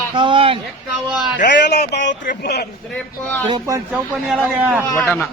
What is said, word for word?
एकावन्न एकावन्न द्या याला भाव त्रेपन्न त्रेपन्न त्रेपन्न चौपन्न याला द्या वाटाणा